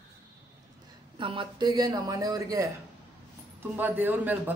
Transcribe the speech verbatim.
ನಮ್ಮ ಅತ್ತೆಗೆ ನಮ್ಮ ಮನೆಯವರಿಗೆ ತುಂಬ ದೇವ್ರ ಮೇಲೆ